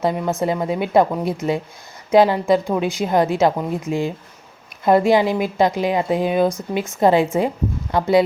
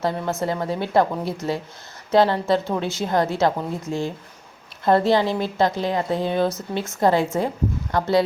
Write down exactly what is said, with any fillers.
आता मी मसाल्यामध्ये मीठ टाकून घेतले, त्यानंतर थोडीशी हळदी टाकून घेतली. हळदी आणि मीठ टाकले. आता हे व्यवस्थित मिक्स करायचे. आपल्याला